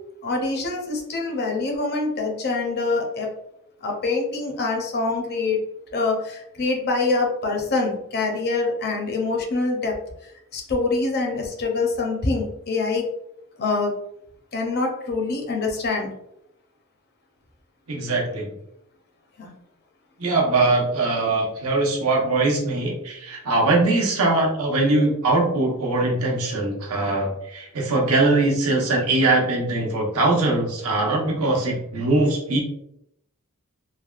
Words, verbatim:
Auditions still value human touch and uh, a, a painting or song create uh, create by a person career and emotional depth stories and struggle something ai uh, cannot truly understand. Exactly. Yeah. Yeah, but uh, here's what worries me. Uh, when we start uh, valuing output over intention, uh, if a gallery sells an A I painting for thousands, uh, not because it moves people,